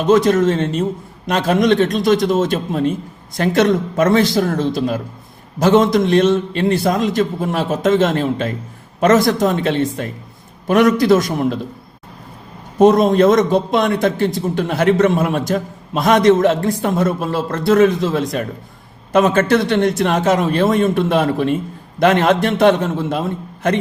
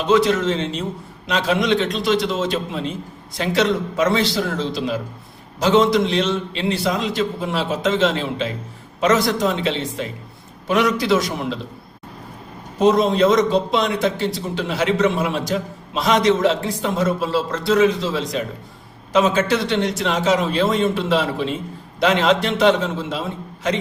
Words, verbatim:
అగోచరుడైన నీవు నా కన్నులకు ఎట్లు తోచదవో చెప్పమని శంకరులు పరమేశ్వరుని అడుగుతున్నారు. భగవంతుని లీలలు ఎన్నిసార్లు చెప్పుకున్నా కొత్తవిగానే ఉంటాయి, పరవశత్వాన్ని కలిగిస్తాయి, పునరుక్తి దోషం ఉండదు. పూర్వం ఎవరు గొప్ప అని తర్కించుకుంటున్న హరిబ్రహ్మల మధ్య మహాదేవుడు అగ్నిస్తంభ రూపంలో ప్రజ్వరులతో వెలిశాడు. తమ కట్టెదుట నిలిచిన ఆకారం ఏమై ఉంటుందా అనుకుని దాని ఆద్యంతాలు కనుగొందామని హరి